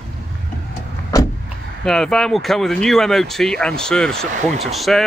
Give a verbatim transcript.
Now the van will come with a new M O T and service at point of sale.